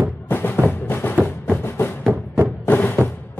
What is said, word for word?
(no speech)